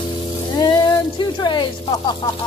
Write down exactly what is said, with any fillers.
And two trays.